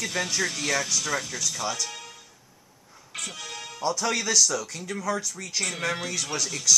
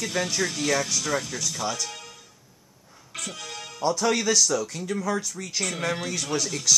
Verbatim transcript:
Adventure D X Director's Cut. I'll tell you this though, Kingdom Hearts ReChained Memories was extremely